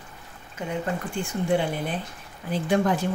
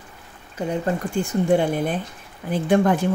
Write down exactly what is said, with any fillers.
colour पण किती सुंदर आलेला आहे आणि एकदम भाजी